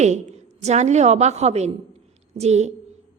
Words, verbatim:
জানলে অবাক হবেন যে